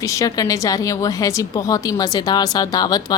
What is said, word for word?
share करने जा रही हैं वो है जी बहुत ही मज़ेदार सा दावत वाला